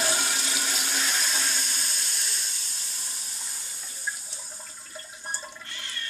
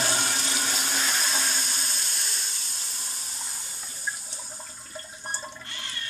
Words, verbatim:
(no speech)